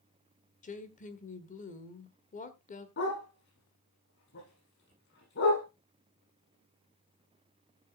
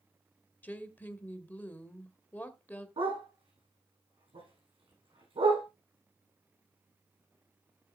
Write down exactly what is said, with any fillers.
J. Pinkney Bloom walked out